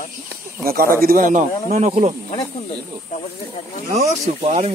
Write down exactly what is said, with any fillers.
কাটা কি দিবেন? না না খুলো অনেকক্ষণ ধরে। ও সুপার।